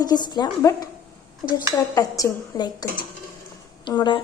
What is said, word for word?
എനിക്കിഷ്ടമില്ല, but it's A touching like നമ്മുടെ